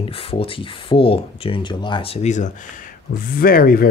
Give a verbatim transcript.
forty-four June, July. So these are very, very